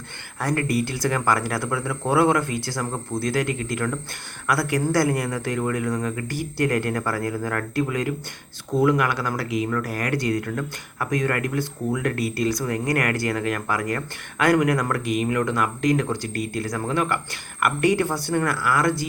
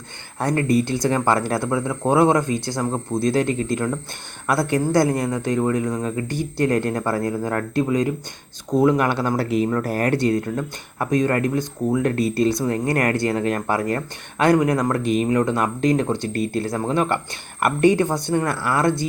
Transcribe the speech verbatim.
അതിൻ്റെ ഡീറ്റെയിൽസ് ഞാൻ പറഞ്ഞിട്ട് അതുപോലെ തന്നെ കുറേ കുറേ ഫീച്ചേഴ്സ് നമുക്ക് പുതിയതായിട്ട് കിട്ടിയിട്ടുണ്ട്. അതൊക്കെ എന്തായാലും ഞാൻ ഇന്നത്തെ ഒരു വീഡിയോയിൽ നിങ്ങൾക്ക് ഡീറ്റെയിൽ ആയിട്ട് തന്നെ പറഞ്ഞിരുന്ന ഒരു അടിപൊളി ഒരു സ്കൂളും കാണൊക്കെ നമ്മുടെ ഗെയിമിലോട്ട് ആഡ് ചെയ്തിട്ടുണ്ട്. അപ്പോൾ ഈ ഒരു അടിപൊളി സ്കൂളിൻ്റെ ഡീറ്റെയിൽസും എങ്ങനെ ആഡ് ചെയ്യാനൊക്കെ ഞാൻ പറഞ്ഞുതരാം. അതിന് മുന്നേ നമ്മുടെ ഗെയിമിലോട്ട് ഒന്ന് അപ്ഡേറ്റിൻ്റെ കുറച്ച് ഡീറ്റെയിൽസ് നമുക്ക് നോക്കാം. അപ്ഡേറ്റ് ഫസ്റ്റ് നിങ്ങൾ ആറ് ജി